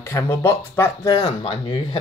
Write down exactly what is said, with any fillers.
camera box back there and my new head